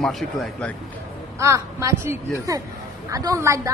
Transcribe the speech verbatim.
Matric like like. Ah, matric. Yes. I don't like that.